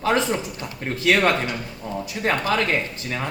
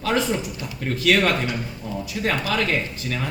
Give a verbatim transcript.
빠를수록 좋다. 그리고 기회가 되면 어, 최대한 빠르게 진행하는